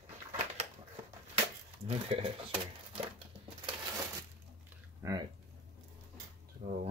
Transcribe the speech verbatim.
Okay, sorry. All right.